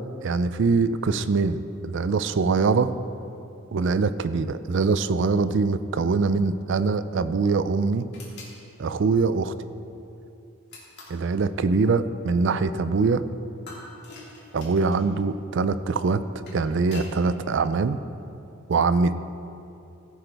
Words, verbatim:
يعني في قسمين: العيلة الصغيرة والعيلة الكبيرة. العيلة الصغيرة دي متكونة من أنا، أبويا، أمي، أخويا، أختي. العيلة الكبيرة من ناحية أبويا، أبويا عنده تلات إخوات، يعني ليا تلات أعمام وعمتي.